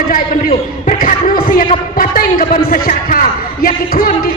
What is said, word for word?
Dai penriu berkat nusi yang kepating ke bangsa syaka yang kikun